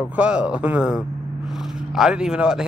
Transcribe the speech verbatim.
Quote. I didn't even know what the